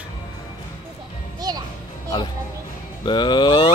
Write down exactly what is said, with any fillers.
Hadi. Böyle.